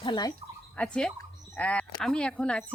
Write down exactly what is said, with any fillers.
থানায় আছে। আমি এখন আছি